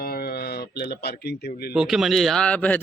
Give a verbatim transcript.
आपल्याला पार्किंग ठेवलेली. ओके, म्हणजे या